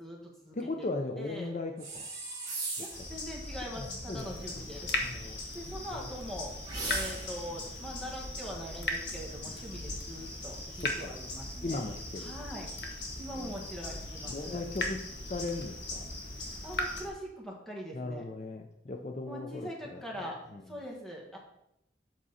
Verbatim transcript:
ずっと続けてる。ってことはね、音大とか。いや、全然違います。ただのチューブでやる。で、その後も、えっと、まあ、習ってはないんですけれども、趣味でずっと弾いてはいますね。今も弾ける。はい。今ももちろん弾きます。曲されるんですか？あ、クラシックばっかりですね。なるほどね。じゃあ子供の小さい時から、そうです。あ